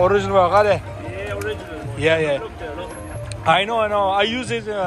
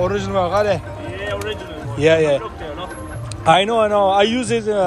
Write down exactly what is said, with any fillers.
Original, got it? Yeah, original. Yeah, yeah. I know, I know. I use it. Uh,